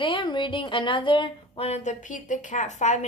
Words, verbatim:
Today I'm reading another one of the Pete the Cat five